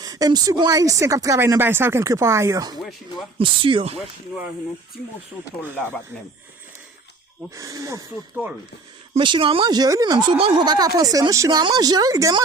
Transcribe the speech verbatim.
Et monsieur bon haïtien qui travaille dans bail ça quelque part ailleurs. Ouais chinois. Monsieur. Ouais chinois un petit morceau tol là batnem. Un petit morceau tol. Mais chinois manger lui même souvent je pas penser nous chinois manger